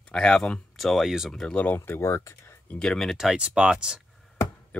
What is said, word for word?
I have them, so I use them. They're little, they work. You can get them into tight spots.